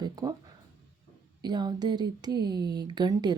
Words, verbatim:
ಹಾಕಬೇಕು. ಯಾವುದೇ ರೀತಿ ಗಂಟಿರಬಾರ್ದು.